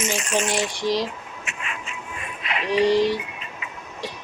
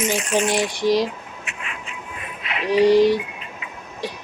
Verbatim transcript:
এখানে এসে এই